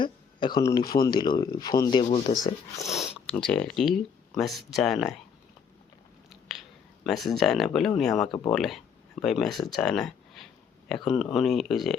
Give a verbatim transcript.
এখন উনি ফোন দিল, ফোন দিয়ে বলতেছে যে কি মেসেজ যায় না, মেসেজ যায় না বলে উনি আমাকে বলে ভাই মেসেজ যায় না। এখন উনি ওই যে